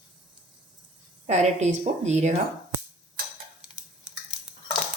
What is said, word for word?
അര ടീസ്പൂൺ ജീരകം,